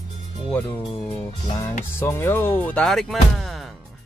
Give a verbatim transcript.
Waduh, langsung yo, tarik mang.